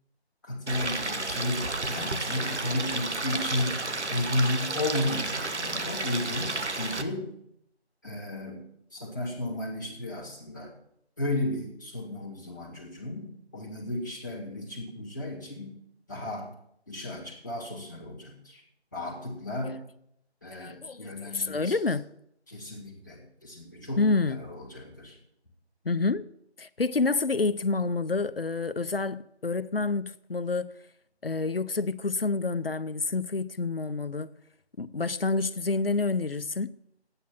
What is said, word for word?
Katılıyorum. Satranç normalleştiriyor aslında. Öyle bir sorun olduğu zaman çocuğun oynadığı kişilerle iletişim kuracağı için daha dışa açık, daha sosyal olacaktır. Rahatlıkla e, Öyle yönlendirebilir. mi? Kesinlikle, kesinlikle çok büyük yarar Hmm. olacaktır. Hı hı. Peki nasıl bir eğitim almalı? Ee, özel öğretmen mi tutmalı? Ee, yoksa bir kursa mı göndermeli? Sınıf eğitimi mi olmalı? Başlangıç düzeyinde ne önerirsin?